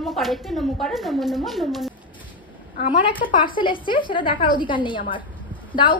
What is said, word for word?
নমো করে একটু নমো করে নমো নমো নমো। আমার একটা পার্সেল এসছে, সেটা দেখার অধিকার নেই আমার। দাও।